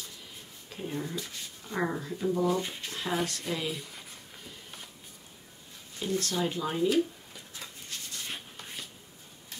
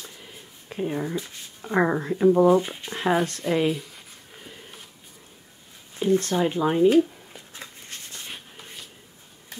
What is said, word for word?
Okay, our, our envelope has a inside lining.